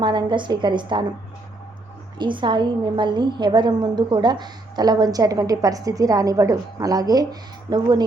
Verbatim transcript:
సమానంగా స్వీకరిస్తాను. ఈ సాయి మిమ్మల్ని ఎవరి ముందు కూడా తల వంచేటువంటి పరిస్థితి రానివ్వడు. అలాగే నువ్వు నీ